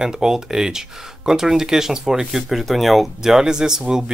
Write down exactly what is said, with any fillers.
and old age. Contraindications for acute peritoneal dialysis will be